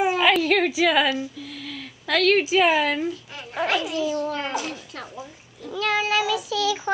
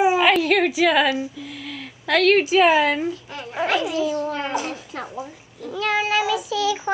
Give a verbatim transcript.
Are you done? Are you done? It's not working. No, let me see.